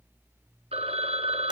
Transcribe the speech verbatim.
(no speech)